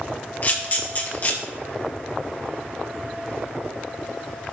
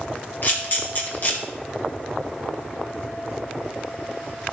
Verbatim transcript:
(no speech)